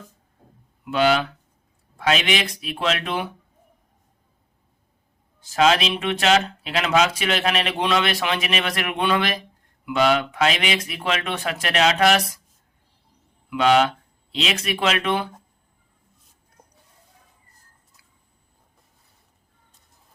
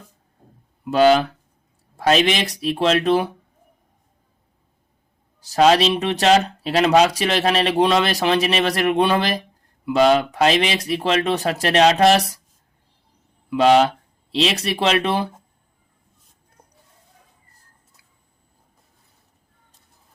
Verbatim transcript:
বা five x equal to সাত into চার, এখানে ভাগ ছিল এখানে এলে গুণ হবে, সমান চিহ্নের পাশে গুণ হবে, বা ফাইভ এক্স ইকুয়াল টু সাত চারে আঠাশ, বা এক্স ইকুয়াল টু